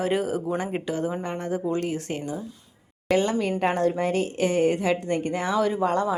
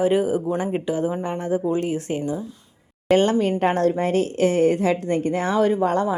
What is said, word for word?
ഒരു ഗുണം കിട്ടും. അതുകൊണ്ടാണ് അത് കൂടുതൽ യൂസ് ചെയ്യുന്നത്. വെള്ളം വീണിട്ടാണ് ഒരുമാതിരി ഇതായിട്ട് നിൽക്കുന്നത്. ആ ഒരു വളമാണ്